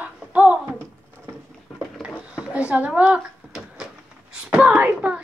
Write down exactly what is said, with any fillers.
Boom! I saw the rock. Spy bus.